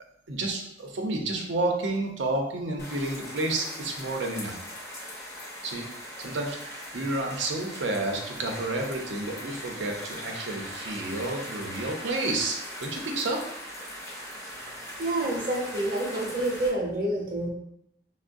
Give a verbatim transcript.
Just for me, just walking, talking, and feeling the place is more than enough. See, sometimes we run so fast to cover everything that we forget to actually feel the real place. Don't you think so? Yeah, exactly. I completely agree with you.